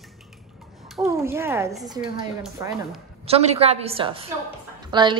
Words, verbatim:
Oh yeah, this is really how you're gonna fry them. Do you want me to grab you stuff? No, it's fine. Well, I'll leave